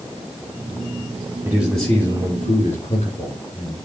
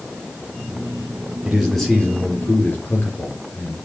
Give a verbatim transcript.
It is the season when food is plentiful and